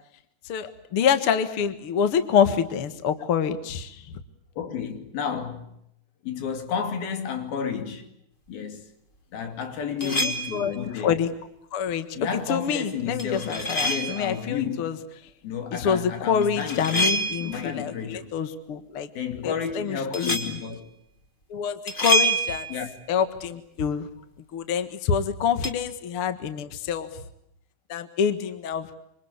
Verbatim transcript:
So do you actually feel, was it confidence or courage? Okay, now it was confidence and courage, yes, that actually Okay, made which me to go one for there. the courage? He Okay, had to confidence in me, let me himself just answer that, that. To yes, me, I I feel it will. was You know, I it was the can I can courage withstand that made it, him no feel matter the like, okay, pressure. let us go. Like, Then let let courage me helped follow him you. because It was the courage that yeah, helped him to go. Then it was the confidence he had in himself that made him now